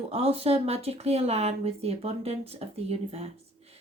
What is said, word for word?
also magically align with the abundance of the universe.